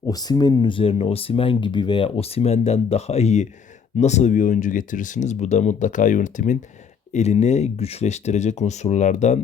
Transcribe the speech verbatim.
Osimhen'in üzerine Osimhen gibi veya Osimhen'den daha iyi nasıl bir oyuncu getirirsiniz? Bu da mutlaka yönetimin elini güçleştirecek unsurlardan